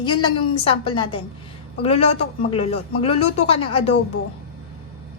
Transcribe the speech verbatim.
Yun lang yung sample natin. Magluluto, magluluto, magluluto ka ng adobo.